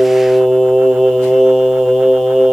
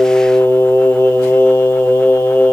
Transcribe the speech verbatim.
(no speech)